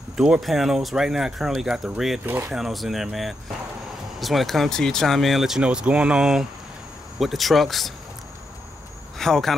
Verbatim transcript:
Door panels. Right now I currently got the red door panels in there, man. Just want to come to you, chime in, let you know what's going on with the trucks, all kind of